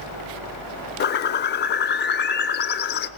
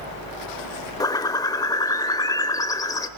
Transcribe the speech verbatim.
(no speech)